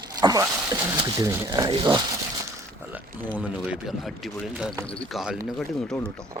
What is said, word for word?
അമ്മ കിട്ടി കഴിഞ്ഞാൽ അയ്യോ അല്ല മൂന്നിന് പോയി അടിപൊളി ഉണ്ടായിരുന്നു കാലിനെക്കാട്ടി ഇങ്ങോട്ട് കൊണ്ടു കേട്ടോ.